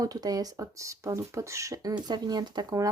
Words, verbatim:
Tutaj jest od spodu podszy- zawinięte taką